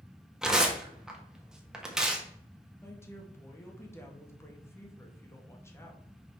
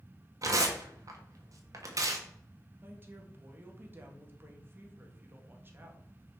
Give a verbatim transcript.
My dear boy, you'll be down with brain fever if you don't watch out.